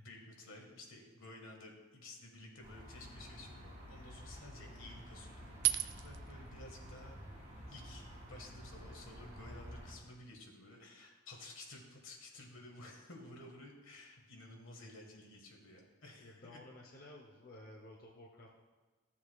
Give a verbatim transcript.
büyütler. İşte bu oyunlarda ikisi de birlikte böyle peşmeşeş. Ondan sonra sadece eğimde sonu. Ben böyle birazcık daha ilk başladığım zaman sonra Goynadır kısmını bir geçiyordum böyle. Patır kütür patır kütür böyle vura vura inanılmaz eğlenceli geçiyordu ya. Ya ben orada mesela World of Warcraft